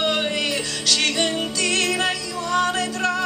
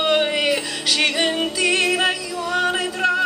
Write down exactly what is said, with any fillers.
Și în tine, Ioane, drag,